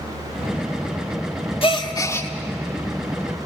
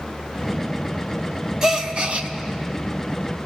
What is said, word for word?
(no speech)